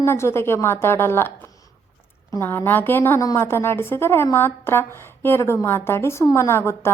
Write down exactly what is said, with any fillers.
ನನ್ನ ಜೊತೆಗೆ ಮಾತಾಡಲ್ಲ. ನಾನಾಗೆ ನಾನು ಮಾತನಾಡಿಸಿದರೆ ಮಾತ್ರ ಎರಡು ಮಾತಾಡಿ ಸುಮ್ಮನಾಗುತ್ತಾರೆ.